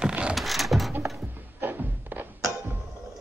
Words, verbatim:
(no speech)